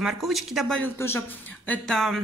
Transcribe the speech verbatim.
Морковочки добавила тоже. Это